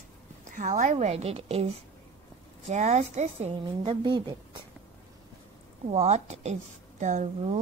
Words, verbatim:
how I read it is just the same in the B bit. What is the rule?